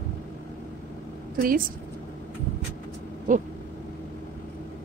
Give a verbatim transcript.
Please. Oh.